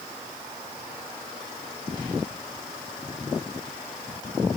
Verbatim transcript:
(no speech)